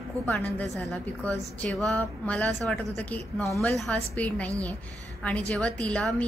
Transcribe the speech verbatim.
खूप आनंद झाला, बिकॉज जेव्हा मला असं वाटत होतं की नॉर्मल हा स्पीड नाही आहे आणि जेव्हा तिला मी